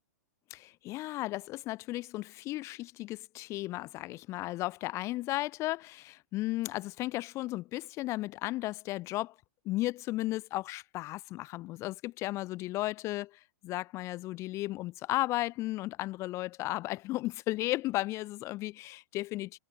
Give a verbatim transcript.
Ja, das ist natürlich so 'n vielschichtiges Thema, sage ich mal. Also, auf der einen Seite hm, also, es fängt ja schon so 'n bisschen damit an, dass der Job mir zumindest auch Spaß machen muss. Also, es gibt ja immer so die Leute, sagt man ja so, die leben, um zu arbeiten und andere Leute arbeiten, um zu leben. Bei mir ist es irgendwie definitiv